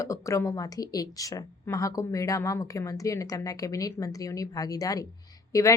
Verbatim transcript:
ઉપક્રમોમાંથી એક છે. મહાકુંભ મેળામાં મુખ્યમંત્રી અને તેમના કેબિનેટ મંત્રીઓની ભાગીદારી ઇવેન્ટ